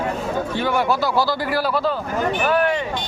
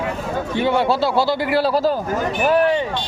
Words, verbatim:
কি বাবা, কত কত বিক্রি হলো, কত?